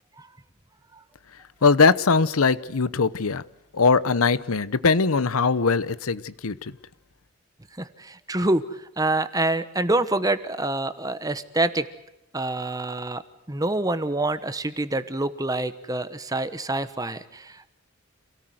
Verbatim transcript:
Well, that sounds like utopia or a nightmare, depending on how well it's executed. True, uh, and and don't forget uh, uh, aesthetic. Uh, no one want a city that look like uh, sci- sci-fi.